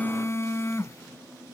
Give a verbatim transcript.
(no speech)